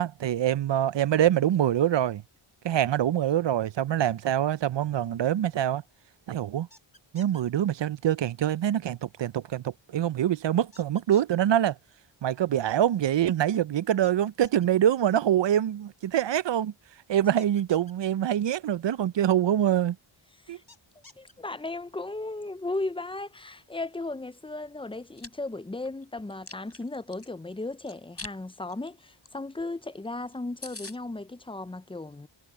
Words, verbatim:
Á, thì em, ơ, em mới đếm mà đúng mười đứa rồi, cái hàng nó đủ mười đứa rồi, xong nó làm sao á, xong nó ngần đếm hay sao á, thấy ủa, nếu mười đứa mà sao chơi càng chơi em thấy nó càng tục, càng tục, càng tục, em hông hiểu vì sao mất, ờ, mất đứa, tụi nó nói là "Mày có bị ảo hông vậy? Nãy giờ diễn cả đêm có có chừng này đứa mà nó hù em, chị thấy ác hông?" Em hay như trụng, em hay nhát rồi tụi nó còn chơi hù không à. Bạn em cũng vui vãi. Em cái hồi ngày xưa hồi đấy chị chơi buổi đêm tầm, à, tám chín giờ tối, kiểu, mấy đứa trẻ hàng xóm ấy, xong cứ chạy ra xong chơi với nhau mấy cái trò mà, kiểu